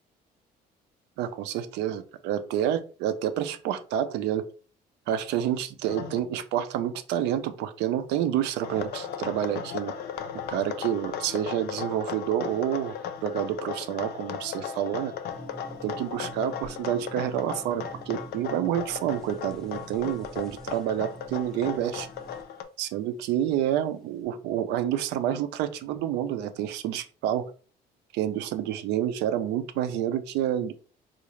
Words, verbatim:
Ah, com certeza, cara. É até, é até para exportar, tá ligado? Acho que a gente tem, tem- exporta muito talento, porque não tem indústria para trabalhar aqui, né? Um cara que seja desenvolvedor ou jogador profissional, como você falou, né? Tem que buscar a oportunidade de carreira lá fora, porque aqui vai morrer de fome, coitado. Não tem, não tem onde trabalhar porque ninguém investe. Sendo que é o- o- a indústria mais lucrativa do mundo, né? Tem estudos que falam que a indústria dos games gera muito mais dinheiro que a